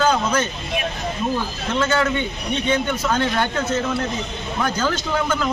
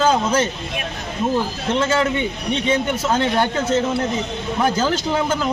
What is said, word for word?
ఉదయ్ నువ్వు పిల్లగాడివి నీకేం తెలుసు అనే వ్యాఖ్యలు చేయడం అనేది మా జర్నలిస్టులందరినీ